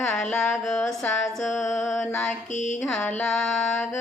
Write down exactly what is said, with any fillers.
घाला ग साज नाकी घाला ग